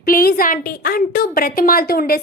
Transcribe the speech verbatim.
please aunty అంటూ బ్రతిమాలుతూ ఉండే